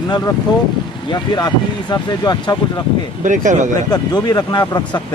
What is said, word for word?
Signal रखो या फिर आपके हिसाब से जो अच्छा कुछ रखे, ब्रेकर वगैरह, ब्रेकर जो भी रखना आप रख सकते हैं।